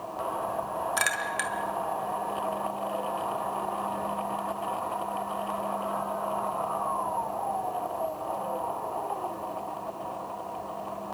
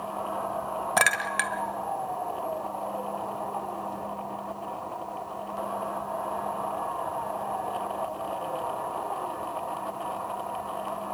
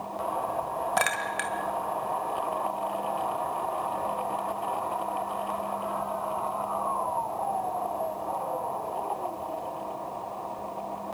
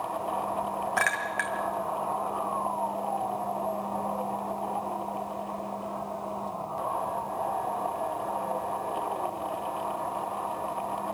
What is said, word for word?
(no speech)